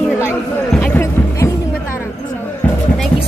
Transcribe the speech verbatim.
your life. I couldn't do anything without him. So thank you.